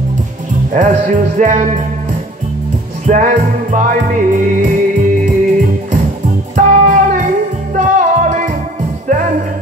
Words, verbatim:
as you stand, stand by me.